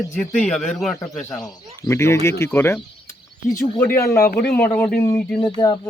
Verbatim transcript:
যেতেই হবে, এরকম একটা পেশা আমার। মিটিংয়ে গিয়ে কি করে? কিছু করি আর না করি, মোটামুটি মিটিংয়েতে আপনার